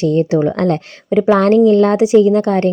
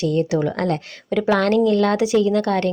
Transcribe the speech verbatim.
ചെയ്യത്തുള്ളൂ അല്ലേ. ഒരു പ്ലാനിങ് ഇല്ലാതെ ചെയ്യുന്ന കാര്യങ്ങൾ